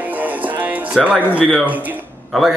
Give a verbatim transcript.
So I like this video. I like